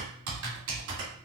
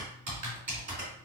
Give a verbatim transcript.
(no speech)